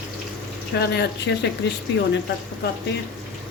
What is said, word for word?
चने अच्छे से क्रिस्पी होने तक पकाते हैं।